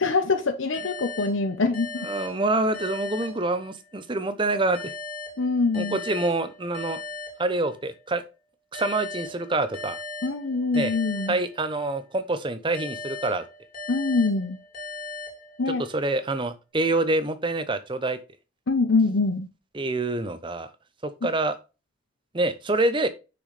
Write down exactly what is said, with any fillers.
あ、そうそう、入れる、ここにみたいな。うん、もらうよって、そのゴミ袋はもうす捨てるもったいないからって。うもうこっん。ちもう、あの、あれよって、か草マルチにするからとか、うんね、うんうん。たいあの、コンポストに堆肥にするからって。うん。ちょっとね。それ、あの、栄養でもったいないからちょうだいって。うんうんうん。っていうのが、そっうん。から、ね、それで